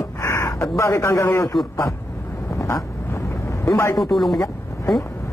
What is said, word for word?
At bakit hanggang ngayon shoot pa? Ha? Yung ba itutulong mo yan? Sa'yo?